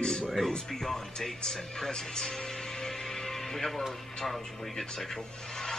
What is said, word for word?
goes beyond dates and presents. We have our times when we get sexual.